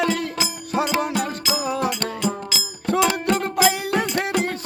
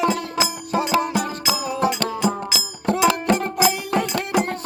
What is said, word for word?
সর্বনাশ করে সুযোগ পাইলে সেরি